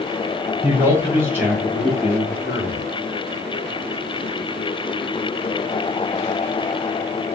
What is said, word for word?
He belted his jacket with gold fur.